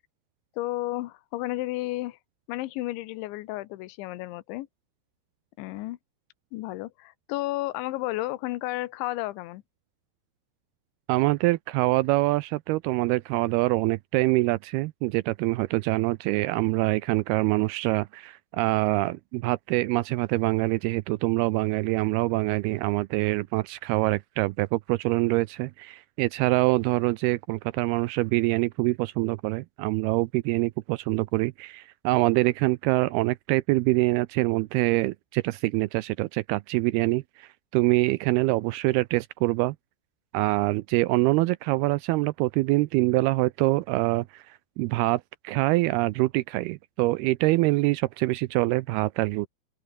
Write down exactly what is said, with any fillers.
তো ওখানে যদি মানে হিউমিডিটি লেভেলটা হয়তো বেশি আমাদের মতোই। উম ভালো। তো আমাকে বলো ওখানকার খাওয়া দাওয়া কেমন? আমাদের খাওয়া দাওয়ার সাথেও তোমাদের খাওয়া দাওয়ার অনেকটাই মিল আছে। যেটা তুমি হয়তো জানো যে আমরা এখানকার মানুষরা আহ ভাতে মাছে ভাতে বাঙালি, যেহেতু তোমরাও বাঙালি আমরাও বাঙালি, আমাদের মাছ খাওয়ার একটা ব্যাপক প্রচলন রয়েছে। এছাড়াও ধরো যে কলকাতার মানুষরা বিরিয়ানি খুবই পছন্দ করে, আমরাও বিরিয়ানি খুব পছন্দ করি। আমাদের এখানকার অনেক টাইপের বিরিয়ানি আছে, এর মধ্যে যেটা সিগনেচার সেটা হচ্ছে কাচ্চি বিরিয়ানি। তুমি এখানে এলে অবশ্যই এটা টেস্ট করবা। আর যে অন্যান্য যে খাবার আছে, আমরা প্রতিদিন তিন বেলা হয়তো আহ ভাত খাই আর রুটি খাই। তো এটাই মেনলি সবচেয়ে বেশি চলে, ভাত আর রুটি।